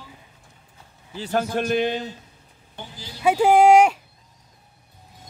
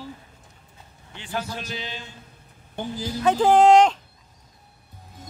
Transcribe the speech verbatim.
이상철리 화이팅!